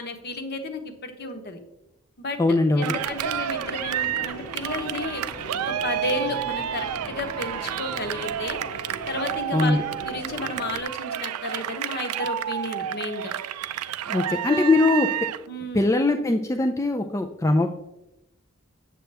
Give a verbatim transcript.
అనే ఫీలింగ్ అయితే నాకు ఇప్పటికీ ఉంటది. బట్ అవునండి. అవును. ఎందుకంటే మేమిద్దరం ఏమనుకున్నామంటే పిల్లల్ని ఒక పది ఏళ్ళు మనం కరెక్ట్‌గా పెంచుకోగలిగితే తర్వాత ఇంకా వాళ్ళ అవునండి. గురించి మనం ఆలోచించనక్కర్లేదని మా ఇద్దరి ఒపీనియన్ మెయిన్‌గా. ఓకే. అంటే మీరు పి హ్మ్. పిల్లల్ని పెంచేదంటే ఒక క్రమ